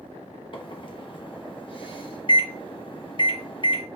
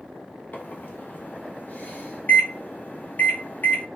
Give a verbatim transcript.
(no speech)